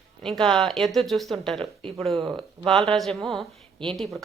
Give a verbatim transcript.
ఇంకా ఎదురు చూస్తుంటారు. ఇప్పుడు బాలరాజేమో ఏంటి ఇప్పుడు